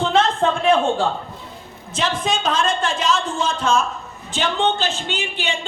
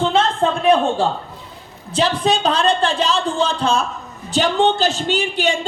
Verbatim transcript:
सुना सबने होगा, जब से भारत आजाद हुआ था जम्मू कश्मीर के अंदर